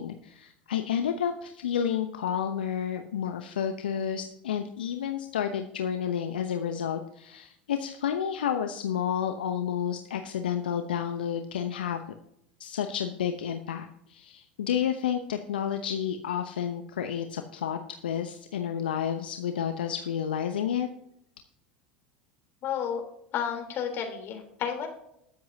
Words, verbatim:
I ended up feeling calmer, more focused, and even started journaling as a result. It's funny how a small, almost accidental download can have such a big impact. Do you think technology often creates a plot twist in our lives without us realizing it? Well, um, totally. I would.